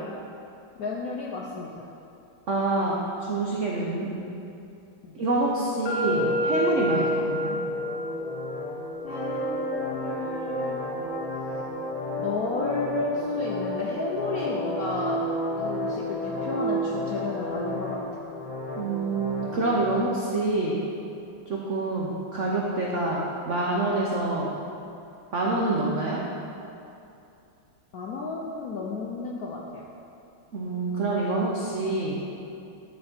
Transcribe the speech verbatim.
면요리 맞습니다. 아, 중식의 면. 이거 혹시 해물이 많이 들어가나요? 넣을 수 있는데 해물이 뭔가 음식을 대표하는 주 재료는 아닌 것 같아. 음, 그럼 이건 혹시 조금 가격대가 만 원에서 만 원은 넘나요? 만 원 넘는 것 같아요. 음, 그럼 이건 혹시